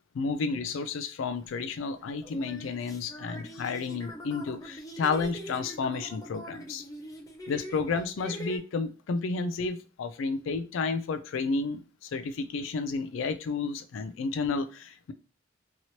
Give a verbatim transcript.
moving resources from traditional I T maintenance and hiring in- into talent transformation programs. These programs must be com- comprehensive, offering paid time for training, certifications in A I tools, and internal